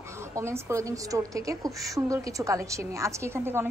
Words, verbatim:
women's clothing store থেকে খুব সুন্দর কিছু কালেকশন নিয়ে আজকে এখান থেকে অনেক